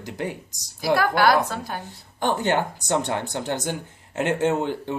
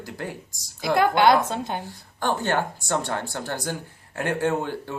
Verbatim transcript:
debates. It got bad often. sometimes. Oh, yeah, sometimes, sometimes. And, and it, it, was, it